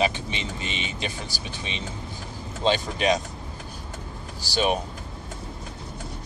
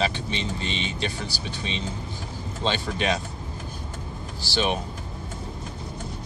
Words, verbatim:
That could mean the difference between life or death. So